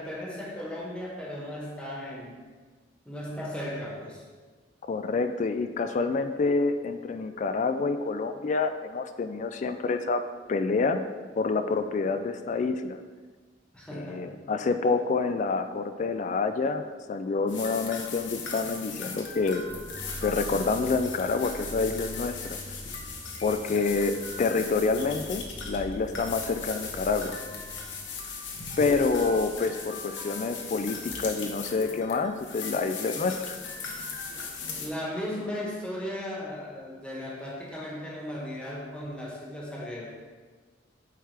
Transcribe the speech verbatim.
pertenece a Colombia, pero no está en, no está cerca, pues. Correcto, y casualmente entre Nicaragua y Colombia hemos tenido siempre esa pelea por la propiedad de esta isla. Eh, hace poco en la Corte de La Haya salió nuevamente un dictamen diciendo que, pues recordándole a Nicaragua que esa isla es nuestra, porque territorialmente la isla está más cerca de Nicaragua, pero pues por cuestiones políticas y no sé de qué más, pues la isla es nuestra. La misma historia de la prácticamente normalidad con las Islas Salvador.